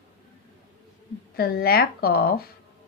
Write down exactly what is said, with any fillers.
The lack of